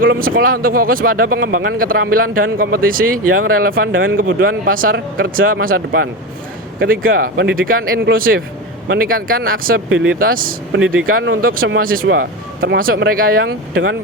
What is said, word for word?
Kurikulum sekolah untuk fokus pada pengembangan keterampilan dan kompetisi yang relevan dengan kebutuhan pasar kerja masa depan. Ketiga, pendidikan inklusif, meningkatkan aksesibilitas pendidikan untuk semua siswa, termasuk mereka yang dengan